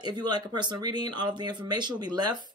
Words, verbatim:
If you would like a personal reading, all of the information will be left